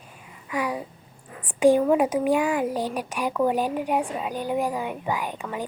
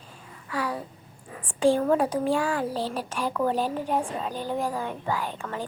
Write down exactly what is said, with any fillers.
ဟာစပင်ဘုံတော့သူများလည်းနှစ်ထပ်ကိုလည်းနှစ်ထပ်ဆိုတာလေးလောက်ရသွားပြီပါတယ်ကမလေး